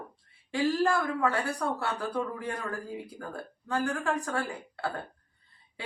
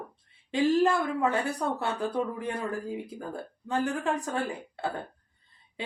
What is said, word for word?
എല്ലാവരും വളരെ സൗഹാർദ്ദത്തോടു കൂടിയാണ് ഇവിടെ ജീവിക്കുന്നത്. നല്ലൊരു കൾച്ചറല്ലേ അത്?